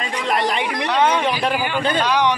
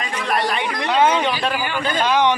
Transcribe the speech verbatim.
light मिले अंदर